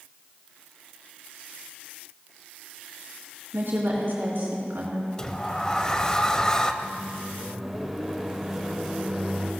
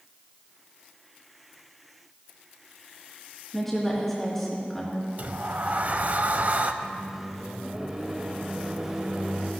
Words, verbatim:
Then you let his head sink on her.